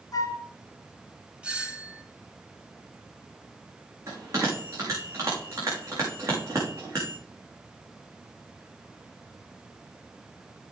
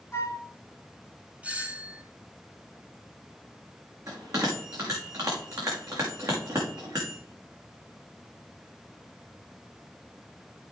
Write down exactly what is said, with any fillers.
(no speech)